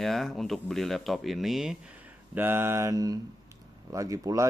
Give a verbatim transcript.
ya untuk beli laptop ini. Dan lagi pula